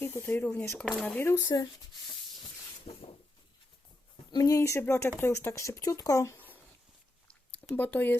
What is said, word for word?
I tutaj również koronawirusy. Mniejszy bloczek to już tak szybciutko, bo to jest